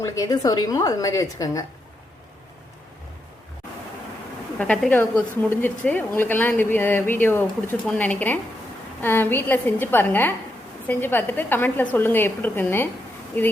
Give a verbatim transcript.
உங்களுக்கு எது சௌரியமோ அது மாதிரி வச்சுக்கோங்க. இப்போ கத்திரிக்காய் கோஸ் முடிஞ்சிருச்சு. உங்களுக்கெல்லாம் இந்த வீடியோ பிடிச்சிருக்கும்னு நினைக்கிறேன். வீட்டில் செஞ்சு பாருங்கள். செஞ்சு பார்த்துட்டு கமெண்ட்டில் சொல்லுங்கள் எப்படி இருக்குன்னு.